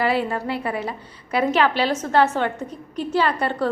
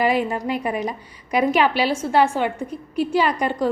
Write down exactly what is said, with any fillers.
येणार नाही करायला, कारण की आपल्याला सुद्धा असं वाटतं की किती आकार करू